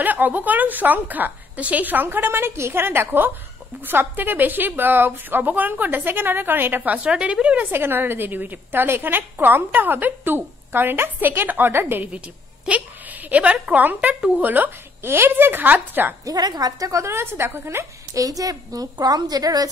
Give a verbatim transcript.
বলে অবকলন সংখ্যা। তো সেই সংখ্যাটা মানে কি, এখানে দেখো সব থেকে বেশি অবকলন কোনটা, সেকেন্ড অর্ডার, কারণ এটা ফার্স্ট অর্ডার ডেরিভেটিভ, এটা সেকেন্ড অর্ডার ডেরিভেটিভ, তাহলে এখানে ক্রমটা হবে টু, কারণ এটা সেকেন্ড অর্ডার ডেরিভেটিভ। ঠিক, এবার ক্রমটা টু হলো, এর যে ঘাতটা, এখানে ঘাতটা কত রয়েছে দেখো, এখানে এই যে ক্রম যেটা রয়েছে